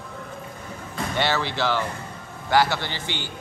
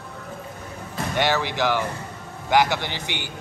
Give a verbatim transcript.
There we go. Back up on your feet.